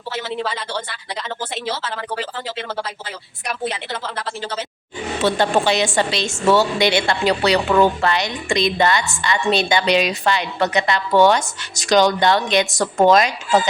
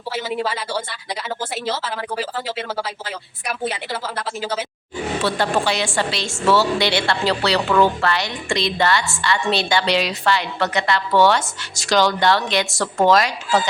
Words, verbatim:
po kayo maniniwala doon sa nag-ano po sa inyo para ma-recover yung account nyo pero magbabayad po kayo. Scam po yan. Ito lang po ang dapat ninyong gawin. Punta po kayo sa Facebook, then itap nyo po yung profile, three dots, at Meta Verified. Pagkatapos, scroll down, get support. Pagkatapos,